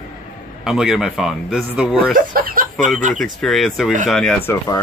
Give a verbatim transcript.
I'm looking at my phone. This is the worst photo booth experience that we've done yet so far.